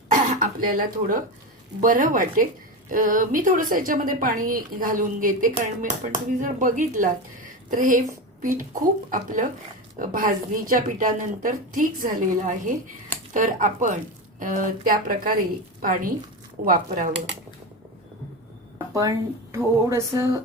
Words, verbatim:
आपल्याला थोडं बरं वाटेल। मी थोडंसं याच्यामध्ये पाणी घालून घेते, कारण मी आपण तुम्ही जर बघितलात तर हे पीठ खूप आपलं भाजणीच्या पिठानंतर थिक झालेलं आहे, तर आपण त्या प्रकारे पाणी वापरावं। आपण थोडंसं